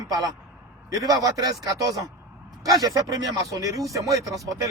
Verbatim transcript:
par là. Je devais avoir treize, quatorze ans. Quand j'ai fait première maçonnerie, où c'est moi qui transportais